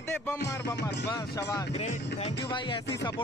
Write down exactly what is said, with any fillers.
बम्मार बम्मार बस शाबाश great thank you भाई ऐसी सपोर्ट